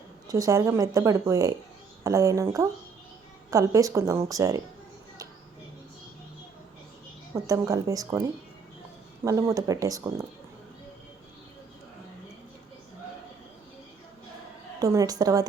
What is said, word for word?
చూసారుగా మెత్తబడిపోయాయి. అలాగైనాక కలిపేసుకుందాం ఒకసారి. మొత్తం కలిపేసుకొని మళ్ళీ మూత పెట్టేసుకుందాం. టూ మినిట్స్ తర్వాత